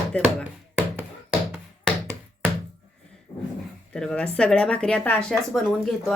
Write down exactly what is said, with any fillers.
तर बघा तर बघा सगळ्या भाकरी आता अशाच बनवून घेतो